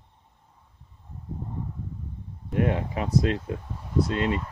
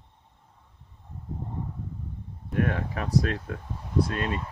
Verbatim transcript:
Yeah, I can't see the see any